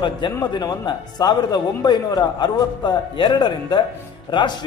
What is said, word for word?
ಜನ್ಮದಿನವನ್ನ ಸಾವಿರದ ಒಂಬೈನೂರ ಅರವತ್ತ ಎರಡರಿಂದ ರಾಷ್ಟ್ರೀಯ